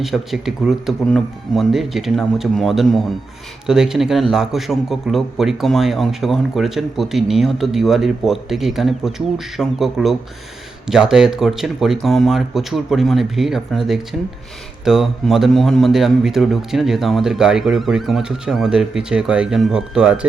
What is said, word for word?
সবচেয়ে একটি গুরুত্বপূর্ণ মন্দির, যেটির নাম হচ্ছে মদনমোহন। তো দেখছেন এখানে লাখো সংখ্যক লোক পরিক্রমায় অংশগ্রহণ করেছেন। প্রতিনিয়ত দিওয়ালির পর থেকে এখানে প্রচুর সংখ্যক লোক যাতায়াত করছেন, পরিক্রমার প্রচুর পরিমাণে ভিড় আপনারা দেখছেন। তো মদনমোহন মন্দির আমি ভিতরে ঢুকছি না, যেহেতু আমাদের গাড়ি করে পরিক্রমা চলছে, আমাদের পিছিয়ে কয়েকজন ভক্ত আছে।